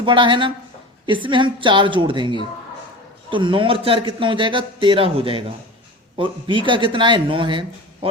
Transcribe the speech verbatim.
बड़ा है ना, इसमें हम चार जोड़ देंगे तो नौ और चार कितना हो जाएगा, तेरह हो जाएगा। और बी का कितना है, नौ है,